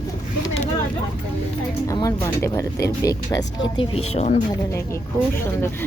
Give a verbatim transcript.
আমার বন্দে ভারতের ব্রেকফাস্ট খেতে ভীষণ ভালো লাগে, খুব সুন্দর।